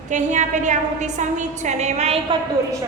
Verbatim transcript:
કે અહીંયા પેલી આકૃતિ સમમિત છે અને એમાં એક જ દોરી શકો.